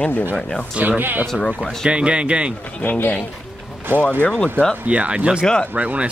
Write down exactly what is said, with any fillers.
I'm doing right now. That's a, real, that's a real question. Gang, gang, gang. Gang, gang. Whoa, have you ever looked up? Yeah, I just, Look up. right when I